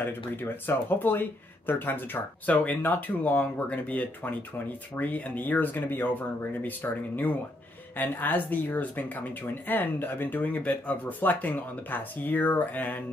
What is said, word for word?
decided to redo it. So hopefully third time's a charm. So in not too long, we're going to be at twenty twenty-three and the year is going to be over and we're going to be starting a new one. And as the year has been coming to an end, I've been doing a bit of reflecting on the past year and